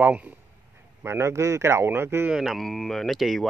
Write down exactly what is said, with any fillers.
bông mà nó cứ cái đầu nó cứ nằm nó chì hoài.